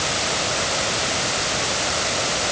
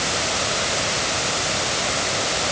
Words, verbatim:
(no speech)